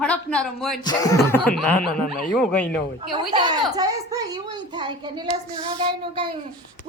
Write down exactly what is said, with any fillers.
હડપનારો mode છે. ના ના ના ના એવું કઈ ન હોય કે હોય તો જયેશભાઈ એવું થાય કે નિલેશને હગાઈનું કઈ